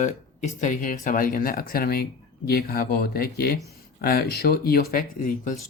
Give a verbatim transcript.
इस तरीके का सवाल के अंदर अक्सर हमें ये कहा हुआ होता है कि show E of x is equals